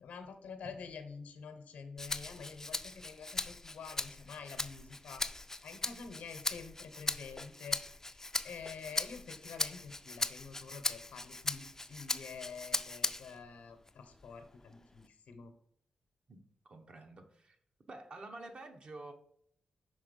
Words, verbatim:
Mi avevano fatto notare degli amici, no? Dicendomi, eh, ma io ogni volta che vengo a casa tua non c'è mai la musica, ma in casa mia è sempre presente. E io effettivamente sì, la tengo solo per fare le pulizie, per eh, trasporti tantissimo. Comprendo. Beh, alla male peggio.